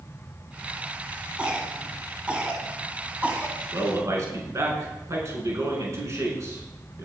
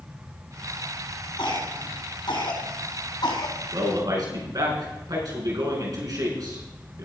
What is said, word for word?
Well, if I speak back, pipes will be going in two shapes.